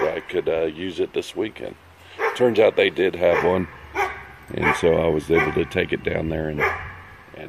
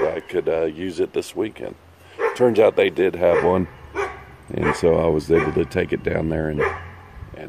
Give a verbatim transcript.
I could uh, use it this weekend. Turns out they did have one, and so I was able to take it down there and